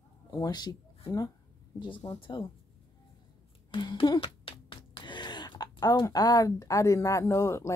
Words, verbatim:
And when she, you know, I'm just gonna tell her. um, I I did not know, like.